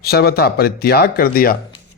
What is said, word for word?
सर्वथा परित्याग कर दिया।